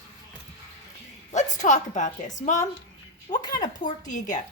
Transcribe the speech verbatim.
Let's talk about this. Mom, what kind of pork do you get?